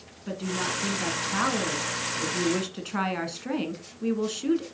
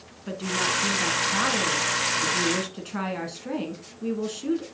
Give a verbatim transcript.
but do not think us cowards. If we wish to try our strength, we will shoot